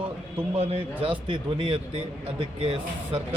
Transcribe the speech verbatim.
ತುಂಬಾ ಜಾಸ್ತಿ ಧ್ವನಿ ಎತ್ತಿ ಅದಕ್ಕೆ ಸರ್ಕಾರ